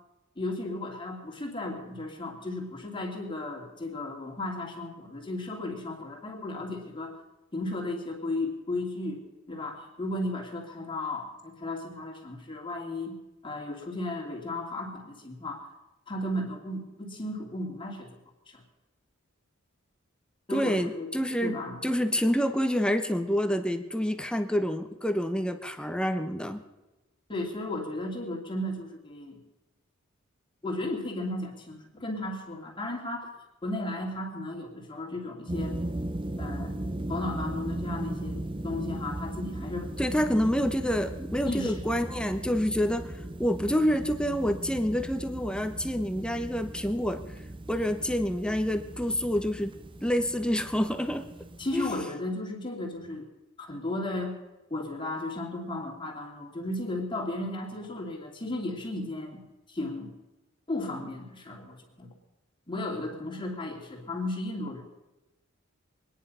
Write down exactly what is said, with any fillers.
尤其如果他不是在我们这儿生就是不是在这个这个文化下生活的，这个社会里生活的，他又不了解这个停车的一些规规矩，对吧？如果你把车开到再开到其他的城市，万一呃有出现违章罚款的情况，他根本都不不清楚不明白是怎么回事。所以我觉对，得就是对吧？就是停车规矩还是挺多的，得注意看各种各种那个牌儿啊什么的。对，所以我觉得这个真的就是给我觉得你可以跟他讲清楚，跟他说嘛。当然他国内来，他可能有的时候这种一些，呃，头脑当中的这样的一些东西哈，他自己还是对，他可能没有这个没有这个意识。观念，就是觉得我不就是就跟我借你个车，就跟我要借你们家一个苹果，或者借你们家一个住宿，就是类似这种。其实我觉得就是这个就是很多的，我觉得啊，就像东方文化当中，就是这个到别人家借宿这个，其实也是一件挺不方便的事儿。我觉得，我有一个同事，他也是，他们是印度人。